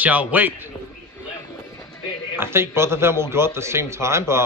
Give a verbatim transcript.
Shall wait. I think both of them will go at the same time, but